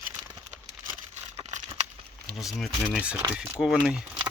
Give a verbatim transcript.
Розмитнений, сертифікований.